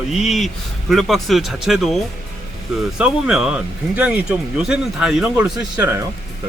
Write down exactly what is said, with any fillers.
이 블랙박스 자체도 그 써보면 굉장히 좀, 요새는 다 이런 걸로 쓰시잖아요. 그러니까